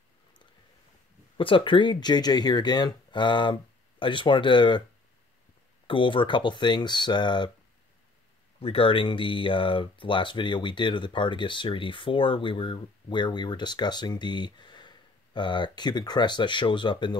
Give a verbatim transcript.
What's up, Creed? J J here again. Um, I just wanted to go over a couple things uh, regarding the uh, last video we did of the Partagis Serie D four. We were where we were discussing the uh, Cuban crest that shows up in the